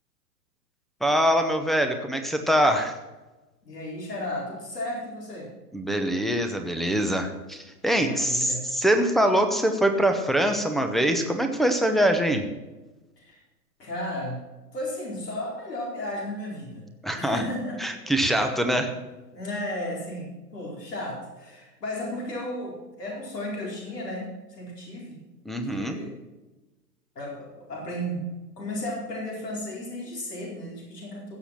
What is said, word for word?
Fala, meu velho, como é que você tá? E aí, Xará, tudo certo e você? Beleza, beleza. Hein, Maravilha. você me falou que você foi pra França uma vez. Como é que foi essa viagem aí? Cara, foi assim, só a melhor viagem da minha vida. Que chato, né? É, assim, pô, chato. Mas é porque eu era um sonho que eu tinha, né? Sempre tive, Uhum. que eu aprendi, comecei a aprender francês desde cedo, né? Desde que eu tinha quatorze